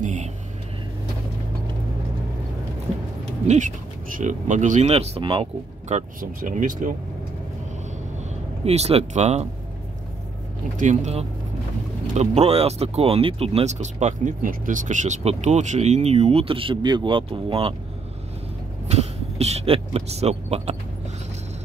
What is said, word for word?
Nee. Ništa. Магазинер съм малко, както съм си намислил. И след това отивам да, да броя аз такова. Нито днеска спах, нито нощеска ще спътува, че и ни утре ще бия главата волана. Ще ме се опа.